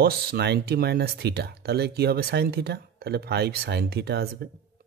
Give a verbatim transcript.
cos ninety minus theta, তাহলে কি হবে সাইন থিটা, তাহলে ফাইভ সাইন থিটা আসবে।